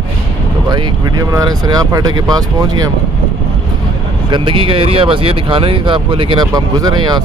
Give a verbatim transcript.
तो भाई एक वीडियो बना रहे हैं, सरिया फाटक के पास पहुँच गए हम। गंदगी का एरिया बस ये दिखाना नहीं था आपको, लेकिन अब हम गुजर रहे हैं यहाँ